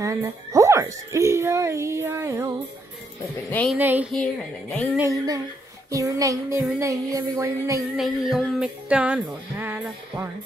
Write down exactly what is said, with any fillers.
And horse! E I E I O. With a neigh neigh here and a neigh neigh there. Here a neigh, there a neigh, everywhere neigh neigh. Old MacDonald had a farm.